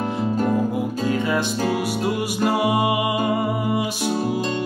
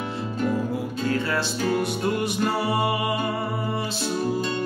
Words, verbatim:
como que restos dos nossos